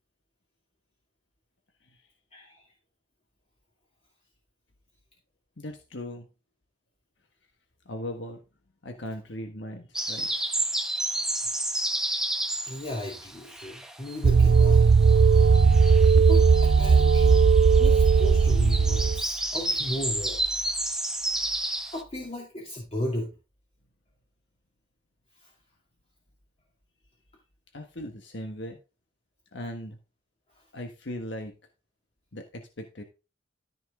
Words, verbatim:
That's true. However, I can't read minds, right? Yeah, I believe so. Neither can I. But apparently, we're supposed to read minds out of nowhere. I feel like it's a burden. I feel the same way, and I feel like the expected